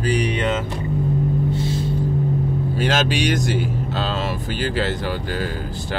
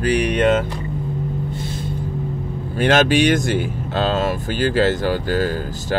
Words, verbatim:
be uh, may not be easy uh, for you guys out there.